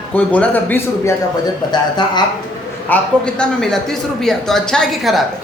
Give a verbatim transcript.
कोई बोला था बीस रुपया का बजट बताया था, आप आपको कितना में मिला? तीस रुपया। तो अच्छा है कि ख़राब है?